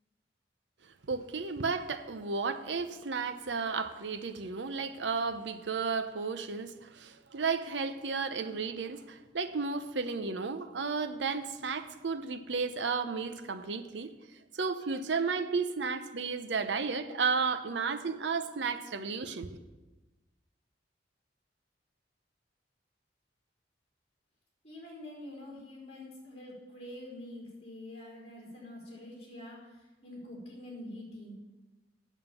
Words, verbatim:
Okay, but what if snacks uh, upgraded, you know, like uh, bigger portions, like healthier ingredients, like more filling, you know, uh, then snacks could replace uh, meals completely. So future might be snacks based uh, diet. Uh, imagine a snacks revolution. Even then, you know, humans will crave meals. They, uh, there is a nostalgia in cooking and eating.